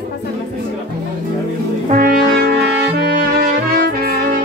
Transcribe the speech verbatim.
Pasar, pasar.